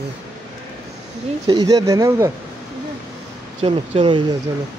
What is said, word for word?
इधर देना उधर। चलो चलो इधर चलो।